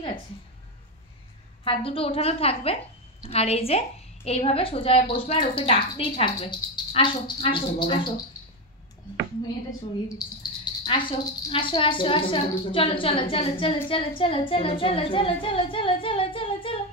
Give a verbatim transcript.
ঠিক আছে, হাত দুটো ওঠানো থাকবে আর এই যে এইভাবে সোজায় বসবে আর ওকে ডাকতেই থাকবে, আসো আসো আসো, মেয়েটা সরিয়ে দিচ্ছে, আসো আসো আসো আসো, চলো চলো চলো চলো চলো চলো চলো চলো চলো চলো চলো চলো চলো চলো চলো।